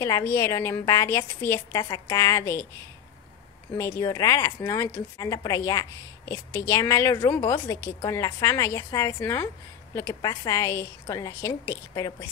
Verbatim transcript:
que la vieron en varias fiestas acá de medio raras, ¿no? Entonces anda por allá este ya en malos rumbos de que con la fama, ya sabes, ¿no? Lo que pasa eh, con la gente, pero pues